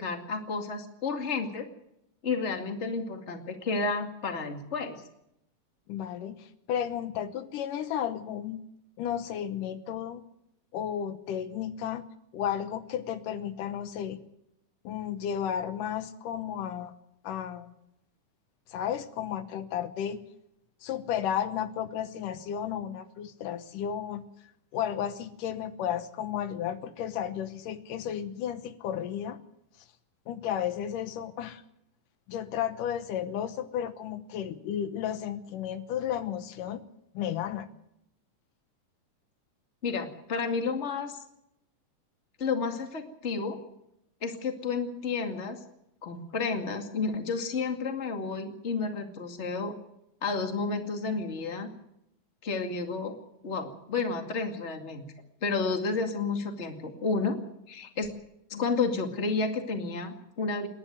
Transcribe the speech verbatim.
a cosas urgentes y realmente lo importante queda para después. Vale. Pregunta, ¿tú tienes algún, no sé, método o técnica o algo que te permita, no sé, mm, llevar más como a, a, ¿sabes? Como a tratar de superar una procrastinación o una frustración o algo así que me puedas como ayudar, porque, o sea, yo sí sé que soy bien psicorrida, aunque a veces eso, yo trato de ser loso, pero como que l- los sentimientos, la emoción me ganan. Mira, para mí lo más, lo más efectivo es que tú entiendas, comprendas. Y mira, yo siempre me voy y me retrocedo a dos momentos de mi vida que digo, wow, bueno, a tres realmente, pero dos desde hace mucho tiempo. Uno es cuando yo creía que tenía una